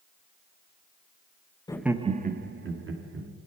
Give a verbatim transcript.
(no speech)